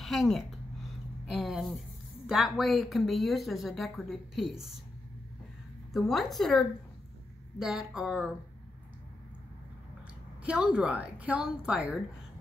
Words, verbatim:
hang it, and that way it can be used as a decorative piece. The ones that are that are kiln dried, kiln fired,